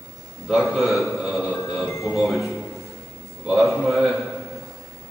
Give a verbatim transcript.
Dakle, ponovit ću, važno je